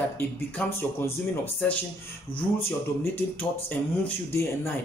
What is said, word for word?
that it becomes your consuming obsession, rules your dominating thoughts, and moves you day and night.